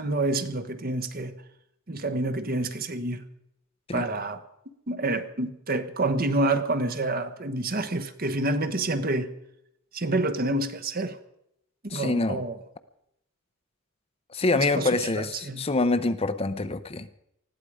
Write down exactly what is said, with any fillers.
no es lo que tienes que, el camino que tienes que seguir para eh, te, continuar con ese aprendizaje, que finalmente siempre, siempre lo tenemos que hacer. No, sí, no. no Sí, a mí me parece sumamente importante lo que,